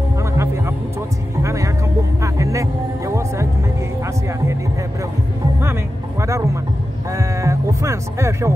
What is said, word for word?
ana afi aputo ti ana ya kan bom a enne ye wo sa adwuma die ase a ye de ebrew mame wada roman eh o fans eh hwe